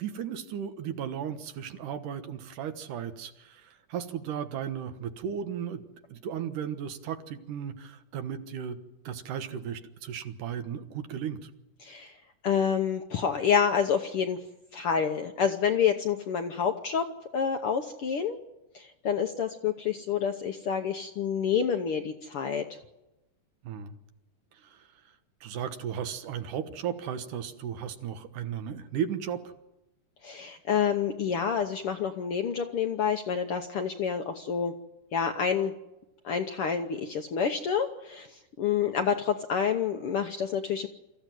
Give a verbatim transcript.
Wie findest du die Balance zwischen Arbeit und Freizeit? Hast du da deine Methoden, die du anwendest, Taktiken, damit dir das Gleichgewicht zwischen beiden gut gelingt? Ähm, boah, ja, also auf jeden Fall. Also, wenn wir jetzt nur von meinem Hauptjob, äh, ausgehen, dann ist das wirklich so, dass ich sage, ich nehme mir die Zeit. Mhm. Du sagst, du hast einen Hauptjob, heißt das, du hast noch einen Nebenjob? Ähm, ja, also ich mache noch 'n Nebenjob nebenbei. Ich meine, das kann ich mir ja auch so, ja, ein einteilen, wie ich es möchte. Hm, aber trotz allem mache ich das natürlich